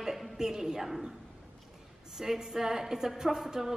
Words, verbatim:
billion. So it's a, it's a profitable